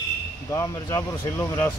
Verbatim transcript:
गाँव मिर्ज़ापुर सिल्लो में